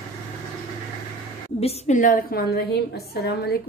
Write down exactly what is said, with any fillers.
बिस्मिल्लाहिर्रहमानिर्रहीम। अस्सलाम वालेकुम।